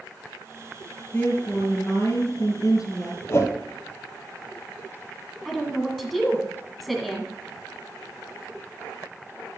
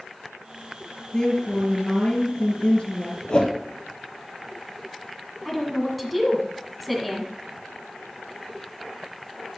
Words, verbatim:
Therefore, the mind and intellect. I don't know what to do, said Anne.